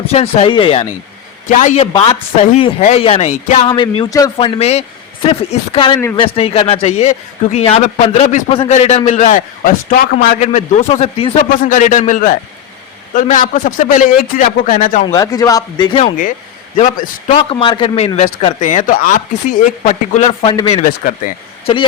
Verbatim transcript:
Option सही है या नहीं? क्या ये बात सही है या नहीं? क्या हमें म्यूचुअल फंड में सिर्फ इस कारण इन्वेस्ट नहीं करना चाहिए क्योंकि यहां पे पंद्रह बीस परसेंट का रिटर्न मिल रहा है और स्टॉक मार्केट में दो सौ से तीन सौ परसेंट का रिटर्न मिल रहा है? तो मैं आपको सबसे पहले एक चीज आपको कहना चाहूंगा कि जब आप देखे होंगे, जब आप स्टॉक मार्केट में इन्वेस्ट करते हैं तो आप किसी एक पर्टिकुलर फंड में इन्वेस्ट करते हैं। चलिए